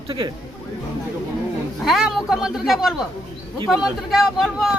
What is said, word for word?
থেকে হ্যাঁ মুখ্যমন্ত্রীকে বলবো মুখ্যমন্ত্রীকে বলবো